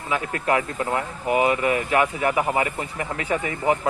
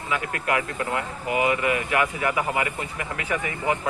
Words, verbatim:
अपना epic card भी बनवाएं और ज़्यादा से ज़्यादा हमारे पुंछ में हमेशा से ही बहुत